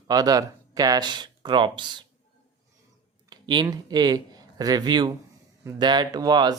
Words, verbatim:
other cash crops. In a review that was